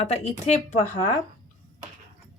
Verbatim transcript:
आता इथे पहा